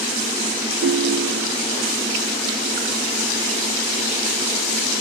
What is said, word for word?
(no speech)